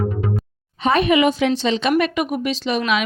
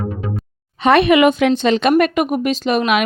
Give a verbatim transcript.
Hi hello friends, welcome back to Gubbi's vlog. ನಾನು